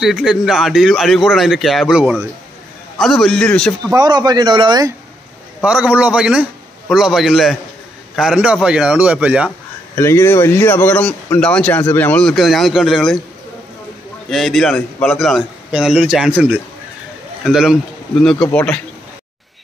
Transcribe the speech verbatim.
Street ലൈറ്റിൻ്റെ അടിയിൽ അടിയിൽ കൂടെയാണ് അതിൻ്റെ കേബിൾ പോകുന്നത്. അത് വലിയൊരു വിഷയം. Power of ആക്കിയിട്ടുണ്ടാവില്ല away? പവറൊക്കെ full of ആക്കിന് full of ആക്കിനല്ലേ? Current of ആക്കിയാണ്, അതുകൊണ്ട് കുഴപ്പമില്ല. അല്ലെങ്കിൽ വലിയൊരു അപകടം ഉണ്ടാവാൻ ചാൻസ്. ഇപ്പോൾ നമ്മൾ നിൽക്കുന്നത്, ഞാൻ നിൽക്കണ്ടില്ല, ഞങ്ങൾ ഇതിലാണ്, വെള്ളത്തിലാണ്. ഇപ്പം നല്ലൊരു ചാൻസ് ഉണ്ട്. എന്തായാലും ഇതൊന്നൊക്കെ പോട്ടെ.